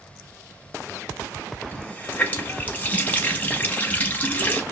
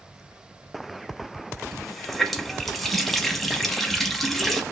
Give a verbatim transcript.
(no speech)